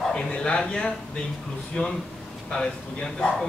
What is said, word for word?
En el área de inclusión para estudiantes con